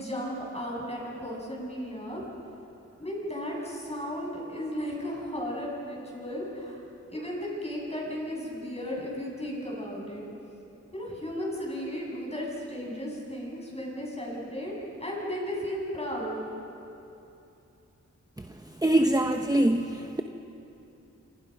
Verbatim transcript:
jump out at a person we love. I mean, that sound is like a horror ritual. Even the cake cutting is weird if you think about it. You know, humans really do the strangest things when they celebrate and then they feel proud. Exactly.